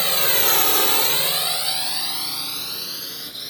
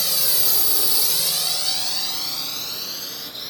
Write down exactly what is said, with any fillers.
(no speech)